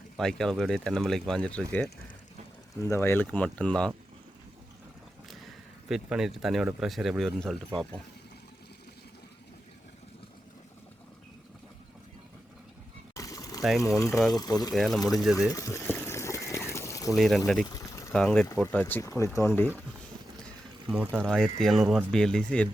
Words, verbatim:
வாய்க்கால் போய் அப்படியே தென்னம்பிள்ளைக்கு பாஞ்சிட்ருக்கு. இந்த வயலுக்கு மட்டும்தான். ஃபிட் பண்ணிவிட்டு தண்ணியோட ப்ரெஷர் எப்படி வருதுன்னு சொல்லிட்டு பார்ப்போம். டைம் ஒன்றாக போது, வேலை முடிஞ்சது. குழி ரெண்டடி காங்கிரீட் போட்டாச்சு. குழி தோண்டி மோட்டார் ஆயிரத்தி எழுநூறு வாட் பிஎல்டிசி